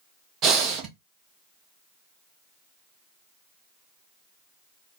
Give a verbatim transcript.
(no speech)